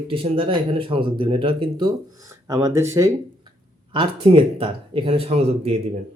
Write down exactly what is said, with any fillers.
Electrician দ্বারা এখানে সংযোগ দেবেন। এটা কিন্তু আমাদের সেই আর্থিংয়ের তার, এখানে সংযোগ দিয়ে দিবেন।